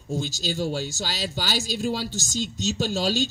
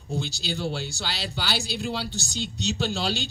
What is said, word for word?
or whichever way. So I advise everyone to seek deeper knowledge